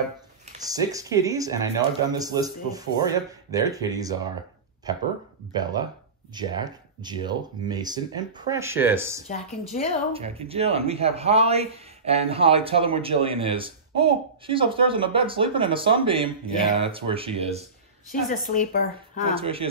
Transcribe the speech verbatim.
six kitties, and I know I've done this list before. Yep, their kitties are Pepper, Bella, Jack, Jill, Mason, and Precious. Jack and Jill. Jack and Jill. And we have Holly. And Holly, tell them where Jillian is. Oh, she's upstairs in the bed sleeping in a sunbeam. Yeah, yeah. That's where she is. She's a sleeper, huh? That's where she is.